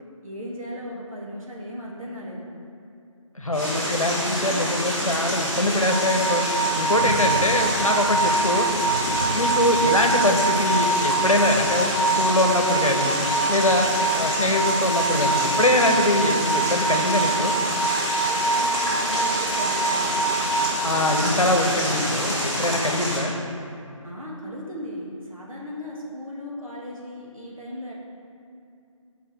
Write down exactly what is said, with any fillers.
ఏం చేయాలో ఒక పది నిమిషాలు ఏం అర్థం కాలేదు. అవును. ఇలాంటి విషయాలు నిజంగా చాలా ఇబ్బంది పడేస్తాయి. ఇంకోటి ఏంటంటే నాకు ఒకటి చెప్పు, మీకు ఇలాంటి పరిస్థితి ఎప్పుడైనా అంటే స్కూల్లో ఉన్నప్పుడు కానీ లేదా స్నేహితులతో ఉన్నప్పుడు కానీ ఎప్పుడైనా ఇలాంటిది ఇబ్బంది కలిగిందా మీకు? ఆ, ఇంతలా వచ్చింది మీకు ఎప్పుడైనా కలిగిందా? ఆ! కలుగుతుంది. సాధారణంగా స్కూలు, కాలేజీ ఈ టైంలో